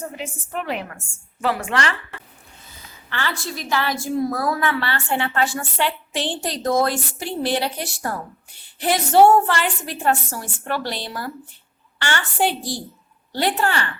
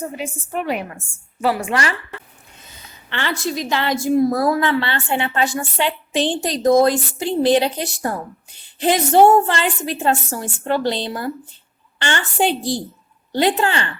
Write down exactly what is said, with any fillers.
resolver esses problemas. Vamos lá? A atividade Mão na Massa é na página setenta e dois, primeira questão. Resolva as subtrações problema a seguir. Letra A.